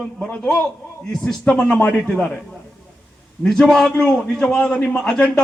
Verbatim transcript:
ಬರೋದು ಈ ಸಿಸ್ಟಮ್ ಅನ್ನ ಮಾಡಿಟ್ಟಿದ್ದಾರೆ. ನಿಜವಾಗ್ಲೂ ನಿಜವಾದ ನಿಮ್ಮ ಅಜೆಂಡಾ